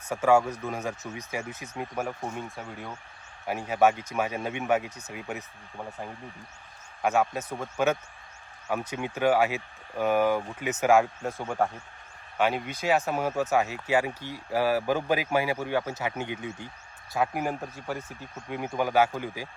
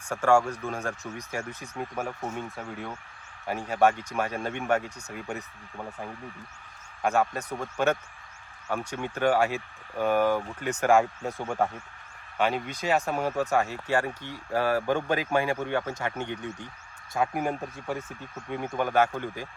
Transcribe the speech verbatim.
सतरा ऑगस्ट दोन हजार चोवीस त्या दिवशीच मी तुम्हाला फोमिंगचा व्हिडिओ आणि ह्या बागेची माझ्या नवीन बागेची सगळी परिस्थिती तुम्हाला सांगितली होती. आज आपल्यासोबत परत आमचे मित्र आहेत, गुटले सर आपल्यासोबत आहेत आणि विषय असा महत्त्वाचा आहे की कारण की बरोबर एक महिन्यापूर्वी आपण छाटणी घेतली होती. छाटणीनंतरची परिस्थिती फुटवे मी तुम्हाला दाखवले होते.